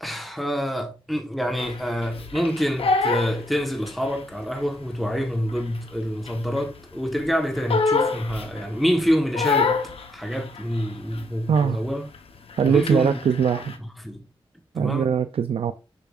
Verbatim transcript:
آه، يعني آه، ممكن ت- تنزل لاصحابك على القهوه وتوعيهم ضد المخدرات، وترجع لي تاني تشوف ه- يعني مين فيهم اللي شارب حاجات م- م- اه، منومه ومين خلتني فيهم اركز معاهم. محافظين. بعد كده تمام. اركز معاهم.